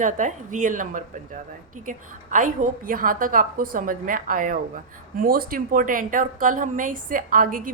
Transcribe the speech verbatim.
जाता है, real number बन जाता है। ठीक है, आई होप यहाँ तक आपको समझ में आया होगा। मोस्ट इम्पोर्टेंट है और कल हम मैं इससे आगे की